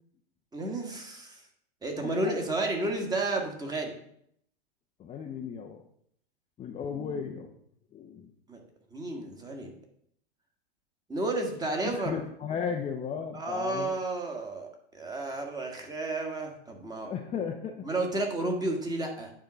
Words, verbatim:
نونس. ايه طب ما نونس ثواني، نونس ده برتغالي. برتغالي مين يابا؟ من الاوروجواي يابا. مين ثواني؟ نونس بتاع ليفر. مهاجم اه اه يا رخامه. طب ما ما انا قلت لك اوروبي قلت لي لا.